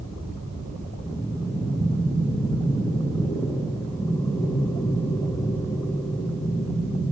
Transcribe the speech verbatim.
(no speech)